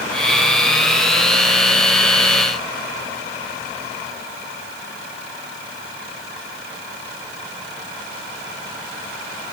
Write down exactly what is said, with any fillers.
(no speech)